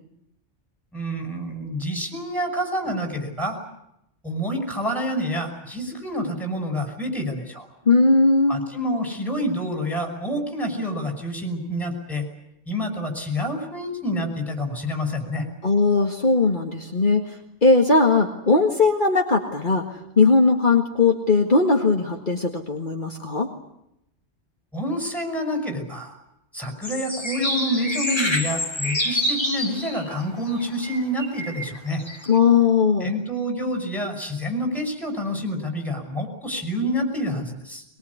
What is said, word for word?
うーん、地震や火山がなければ、重い瓦屋根や石造りの建物が増えていたでしょう。うーん。街も広い道路や大きな広場が中心になって、今とは違う雰囲気になっていたかもしれませんね。ああ、そうなんですね。えー、じゃあ、温泉がなかったら、日本の観光ってどんな風に発展してたと思いますか？温泉がなければ、桜や紅葉の名所巡りや歴史的な神社が観光の中心になっていたでしょうね。ああ、伝統行事や自然の景色を楽しむ旅がもっと主流になっているはずです。